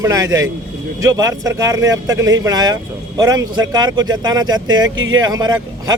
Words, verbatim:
बनाया जाए, जो भारत सरकार ने अब तक नहीं बनाया। और हम सरकार को जताना चाहते हैं कि ये हमारा हक